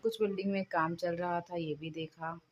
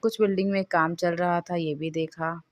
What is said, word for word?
कुछ बिल्डिंग में काम चल रहा था, ये भी देखा।